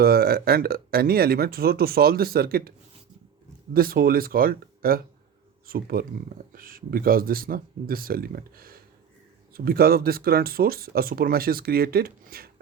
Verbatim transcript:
uh, and any element. So to solve this circuit, this hole is called a super mesh because this na this element. So because of this current source, a super mesh is created,